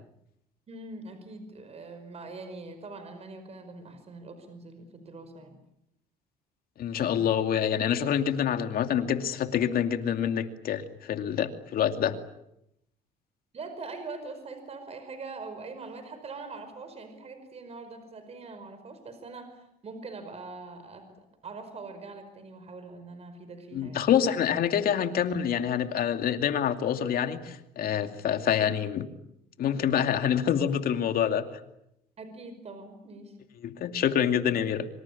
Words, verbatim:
إمم، أكيد آآ، ما يعني طبعًا ألمانيا وكندا من أحسن الoptions اللي في الدراسة يعني. إن شاء الله، ويعني أنا شكرًا جدًا على المعلومات، أنا بجد استفدت جدًا، جدًا منِّك في ال في الوقت ده. لا أنت أي وقت بس عايز تعرف أي حاجة أو أي معلومات حتى لو أنا ما أعرفهاش، يعني في حاجات كتير النهارده أنت سألتني أنا ما أعرفهاش، بس أنا ممكن أبقى أت أعرفها وأرجع لك تاني وأحاول إن أنا أفيدك فيها إمم، يعني. خلاص إحنا إحنا كده، كده هنكمّل يعني هنبقى د دايمًا على تواصل يعني آآ، ف فيعني ممكن بقى ه هنبقى نضبّط الموضوع ده. أكيد طبعًا، ماشي. أكيد، شكرًا جدًا يا أميرة.